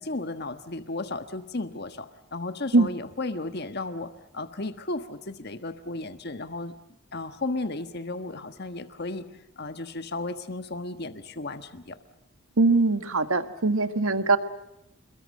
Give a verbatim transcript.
进我的脑子里多少就进多少，然后这时候也会有点让我呃可以克服自己的一个拖延症，然后呃后面的一些任务好像也可以呃就是稍微轻松一点的去完成掉。嗯，好的，今天非常高